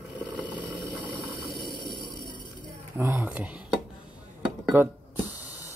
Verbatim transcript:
Oke, okay. Good.